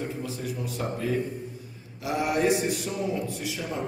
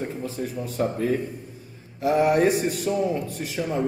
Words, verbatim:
que vocês vão saber. Ah, esse som se chama